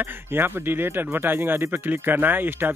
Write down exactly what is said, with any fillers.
यहाँ पर delete advertising ID पे क्लिक करना है। इस टाइप